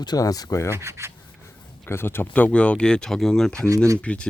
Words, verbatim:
묻지 않았을 거예요. 그래서 접도구역에 적용을 받는 빌집